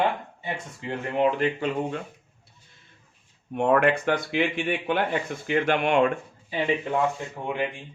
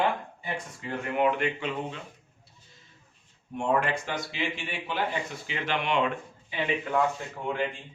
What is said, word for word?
X square के mod के equal होगा। मॉड एक्स का स्क्वेयर कि इक्वल है एक्स स्क्वेयर का मॉड एंड एक क्लास तक हो रहा जी